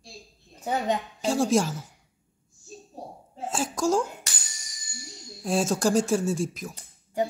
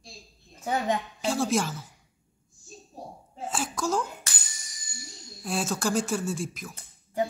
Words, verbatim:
Piano piano. Eccolo. Eh, tocca metterne di più.